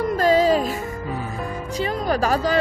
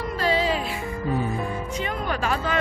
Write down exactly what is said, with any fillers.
근데 음. 귀여운 걸 나도